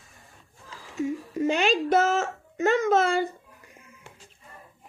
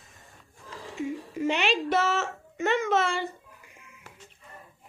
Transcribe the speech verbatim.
Make the numbers